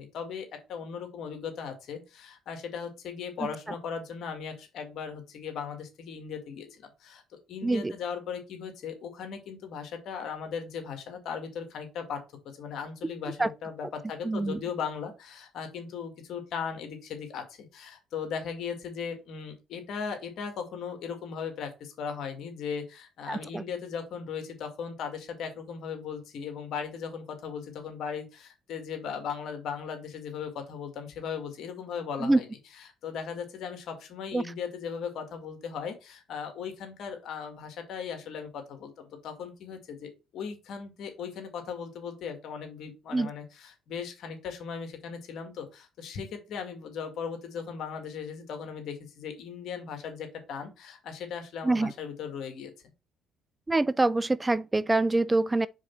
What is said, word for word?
তবে একটা অন্যরকম অভিজ্ঞতা আছে। আ সেটা হচ্ছে গিয়ে আচ্ছা। পড়াশোনা করার জন্য আমি একস একবার হচ্ছে গিয়ে বাংলাদেশ থেকে ইন্ডিয়াতে গিয়েছিলাম। তো জি, জি। ইন্ডিয়াতে যাওয়ার পরে কি হয়েছে, ওখানে কিন্তু ভাষাটা আর আমাদের যে ভাষা তার ভিতরে খানিকটা পার্থক্য আছে। মানে আঞ্চলিক একটু ভাষার একটা পার্থক্য ব্যাপার আছে। থাকে তো হুম। যদিও বাংলা আ কিন্তু কিছু টান এদিক-সেদিক আছে। তো দেখা গিয়েছে যে উম এটা এটা কখনো এরকমভাবে প্র্যাকটিস করা হয়নি যে আ আমি আচ্ছা। ইন্ডিয়াতে যখন রয়েছি তখন তাদের সাথে একরকমভাবে বলছি এবং বাড়িতে যখন কথা বলছি তখন বাড়িতে যে বা বাংলা বাংলাদেশে যেভাবে কথা বলতাম সেভাবে বলছি, এরকমভাবে বলা হুম, হয়নি। তো দেখা যাচ্ছে যে আমি সবসময় বাহ! ইন্ডিয়াতে যেভাবে কথা বলতে হয় আ ঐখানকার আ ভাষাটাই আসলে আমি কথা বলতাম। তো তখন কি হয়েছে যে ঐখান থে ঐখানে কথা বলতে, বলতে একটা অনেক বি জি, মানে জি। মানে বেশ খানিকটা সময় আমি সেখানে ছিলাম তো। তো সেক্ষেত্রে আমি য পরবর্তীতে যখন বাংলাদেশে এসেছি তখন আমি দেখেছি যে ইন্ডিয়ান ভাষার যে একটা টান আ সেটা আসলে আমার হ্যাঁ, হ্যাঁ। ভাষার ভিতর রয়ে গিয়েছে। না, এটা তো অবশ্যই থাকবে। কারণ যেহেতু ওখানে